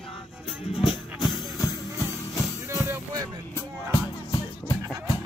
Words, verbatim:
You know them women.